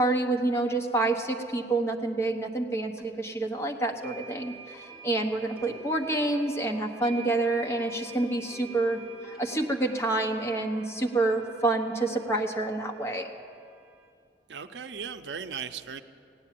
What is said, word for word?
party with, you know, just five, six people, nothing big, nothing fancy, because she doesn't like that sort of thing. And we're gonna play board games and have fun together, and it's just gonna be super, a super good time and super fun to surprise her in that way. Okay, yeah, very nice. Very